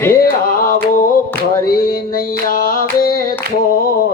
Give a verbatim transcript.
હે આવો ફરી નહીં આવે થો